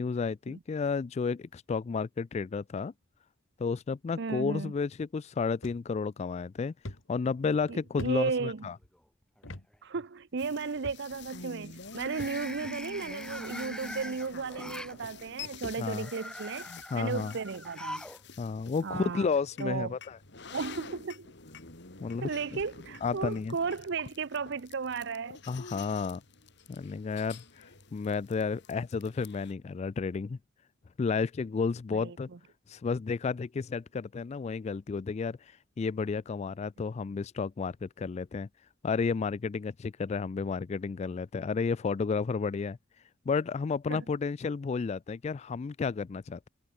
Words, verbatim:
News आई थी कि अ, जो एक, एक स्टॉक मार्केट ट्रेडर था, तो उसने अपना हम्म कोर्स हम्म। बेच के कुछ साढ़े तीन करोड़ कमाए थे, और नब्बे लाख के खुद लॉस में ये था। ये मैंने देखा था सच में। मैंने न्यूज में तो नहीं, मैंने वो यूट्यूब पे न्यूज वाले नहीं बताते हैं छोटे छोटे हाँ क्लिप्स में, हाँ मैंने उस हाँ पे देखा था। हाँ, वो खुद हाँ लॉस में है, तो पता है। मतलब लेकिन आता वो नहीं है। कोर्स बेच के प्रॉफिट कमा रहा है। हाँ, मैंने कहा यार, मैं तो यार ऐसा तो फिर मैं नहीं कर रहा ट्रेडिंग। लाइफ के गोल्स बहुत, वही तो। बस देखा देखी सेट करते हैं ना, वही गलती होती है कि यार ये बढ़िया कमा रहा है तो हम भी स्टॉक मार्केट कर लेते हैं। अरे ये मार्केटिंग अच्छी कर रहा है, हम भी मार्केटिंग कर लेते हैं। अरे ये फोटोग्राफर बढ़िया है। बट हम अपना पोटेंशियल भूल जाते हैं कि यार हम क्या करना चाहते हैं।